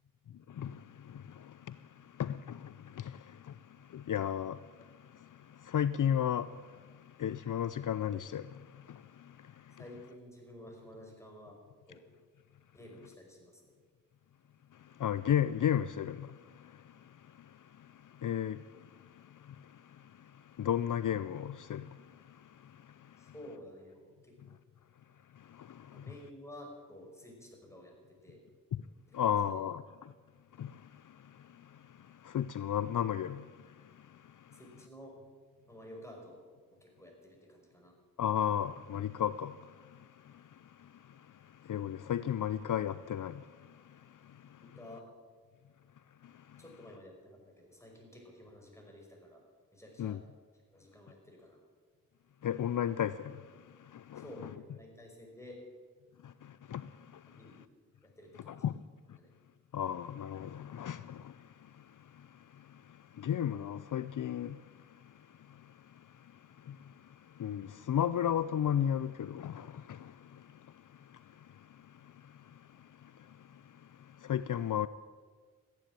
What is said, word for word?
いやー、最近は、え、暇な時間何してんの？最近自分は暇な時間は結構ゲームしたりしますね。あ、ゲー、ゲームしてるんだ。えー、どんなゲームをしてるの？そうだね。結構メインはこうスイッチとかをやっててって感じで、ああー、スイッチのな何のゲーム？スイッチのマリオカートを結構やってるって感じかな。ああー、マリカーか。え、俺最近マリカーやってない。がちょっと前までやってなかったけど、最近結構暇な時間ができたから、めちゃくちゃ暇うん。な時間をやってるかな。え、オンライン対戦？そう、オンライン対戦で日々やってるって感じだね。ああ、なるほど。ゲームな、最近、うん、スマブラはたまにやるけど、最近あんま